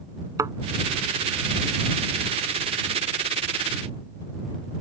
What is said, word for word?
(no speech)